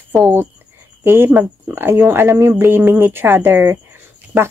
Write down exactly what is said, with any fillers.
fault. Okay, mag, yung alam yung blaming each other.